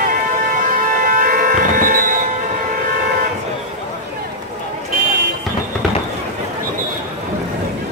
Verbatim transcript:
(no speech)